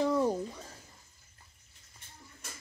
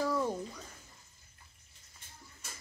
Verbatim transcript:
No.